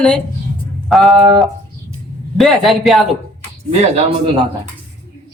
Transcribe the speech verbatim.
ને બે હજાર રૂપિયા આલો. બે હજાર માં તો ના થાય.